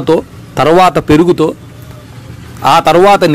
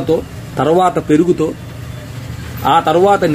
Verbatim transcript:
తర్వాత పెరుగుతో ఆ తర్వాత